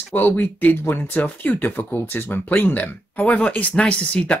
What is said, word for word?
well, we did run into a few difficulties when playing them. However, it's nice to see that